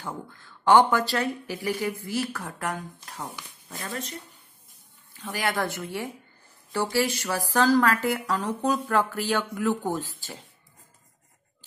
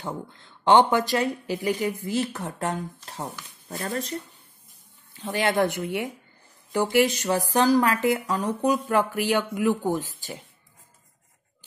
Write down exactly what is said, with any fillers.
થવું, અપચય એટલે કે વિઘટન થવું. બરાબર છે. હવે આગળ જોઈએ તો કે શ્વસન માટે અનુકૂળ પ્રક્રિયક ગ્લુકોઝ છે.